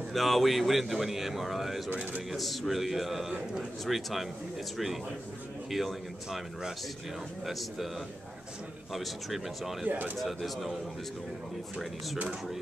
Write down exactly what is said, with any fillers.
No, we, we didn't do any M R Is or anything. It's really uh, it's really time. It's really healing and time and rest. You know, that's the obviously treatment's on it, but uh, there's no there's no need for any surgery.